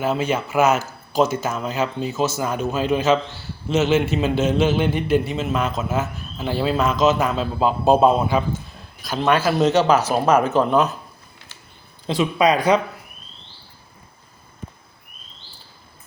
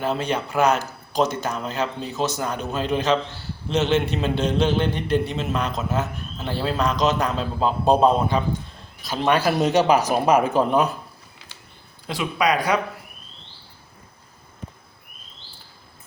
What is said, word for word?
แล้วไม่อยากพลาดกดติดตามไว้ครับมีโฆษณาดูให้ด้วยครับเลือกเล่นที่มันเดินเลือกเล่นที่เด่นที่มันมาก่อนนะอันไหนยังไม่มาก็ตามไปเบาๆก่อนครับขันไม้ขันมือก็บาทสองบาทไปก่อนเนาะสุดแปดครับ